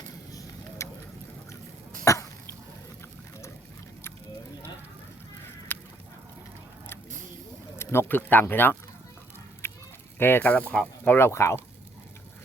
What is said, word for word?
นกถึกตังพี่น้องแกกับรับขาวกับรับขาว